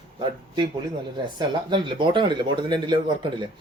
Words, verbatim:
അടിപൊളി നല്ല രസമല്ല ഇതുണ്ടല്ലേ ബോട്ടം കണ്ടില്ലേ ബോട്ടത്തിൻ്റെ എൻ്റെ വർക്ക് കണ്ടില്ലേ